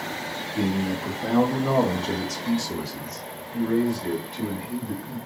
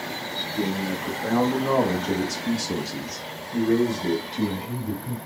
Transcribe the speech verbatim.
Gaining a profound knowledge of its resources, he raised it to an independent